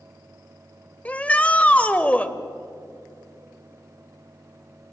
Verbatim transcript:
No!